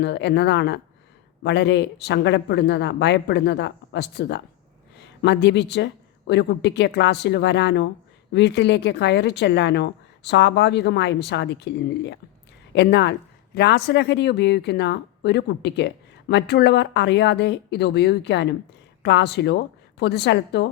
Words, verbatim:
എന്നതാണ് വളരെ സങ്കടപ്പെടുന്നത് ഭയപ്പെടുന്നത് വസ്തുത. മദ്യപിച്ച് ഒരു കുട്ടിക്ക് ക്ലാസ്സിൽ വരാനോ വീട്ടിലേക്ക് കയറി ചെല്ലാനോ സ്വാഭാവികമായും സാധിക്കുന്നില്ല. എന്നാൽ രാസലഹരി ഉപയോഗിക്കുന്ന ഒരു കുട്ടിക്ക് മറ്റുള്ളവർ അറിയാതെ ഇത് ഉപയോഗിക്കാനും ക്ലാസ്സിലോ പൊതുസ്ഥലത്തോ